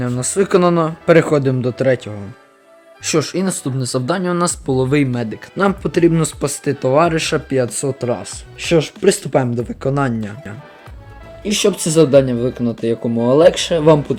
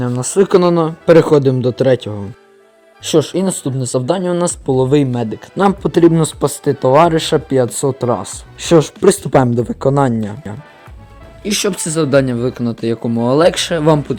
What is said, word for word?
У нас виконано. Переходимо до третього. Що ж, і наступне завдання у нас половий медик. Нам потрібно спасти товариша п'ятсот раз. Що ж, приступаємо до виконання. І щоб це завдання виконати якомога легше, вам потрібно